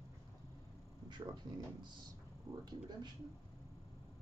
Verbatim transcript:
Montreal Canadiens rookie redemption.